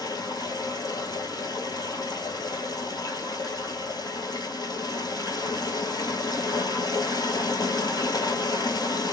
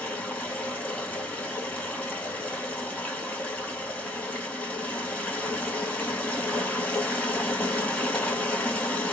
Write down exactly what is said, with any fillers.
(no speech)